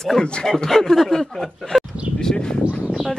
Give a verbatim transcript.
Ishi?